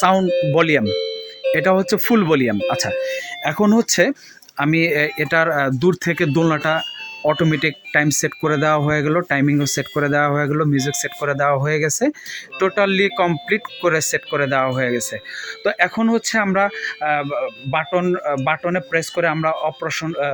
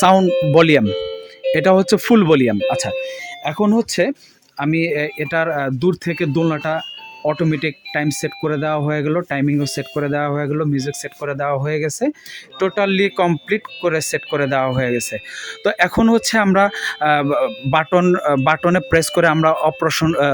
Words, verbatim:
Sound volume, এটা হচ্ছে ফুল volume. আচ্ছা, এখন হচ্ছে আমি এটার দূর থেকে দোলনাটা অটোমেটিক টাইম সেট করে দেওয়া হয়ে গেল, টাইমিংও সেট করে দেওয়া হয়ে গেল, মিউজিক সেট করে দেওয়া হয়ে গেছে, টোটালি কমপ্লিট করে সেট করে দেওয়া হয়ে গেছে। তো এখন হচ্ছে আমরা বাটন বাটনে প্রেস করে আমরা অপারেশন